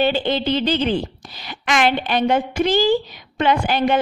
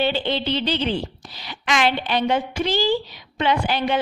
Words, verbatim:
eighty degree, and angle three plus angle